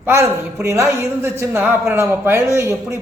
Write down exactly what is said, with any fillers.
பாருங்கள். இப்படிலாம் இருந்துச்சுன்னா அப்புறம் நம்ம பயலுக எப்படி